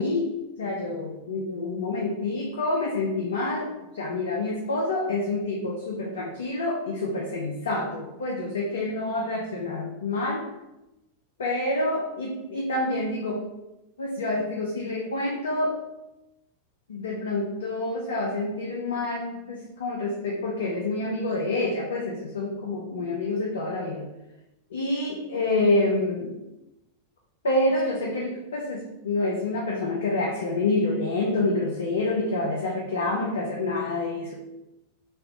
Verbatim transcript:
O sea, yo un momentico me sentí mal. O sea, mira, mi esposo es un tipo súper tranquilo y súper sensato. Pues yo sé que él no va a reaccionar mal, pero, y, y también digo, pues yo a veces digo, si le cuento, de pronto se va a sentir mal, pues con respecto, porque él es muy amigo de ella, pues esos son como muy amigos de toda la vida. Y, eh, pero yo sé que él pues es, no es una persona que reaccione ni violento, ni grosero, ni que vaya a hacer reclamo, ni que hacer nada de eso.